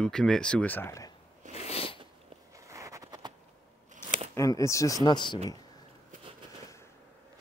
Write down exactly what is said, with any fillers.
commit suicide. And it's just nuts to me.